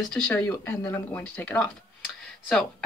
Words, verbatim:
just to show you, and then I'm going to take it off. So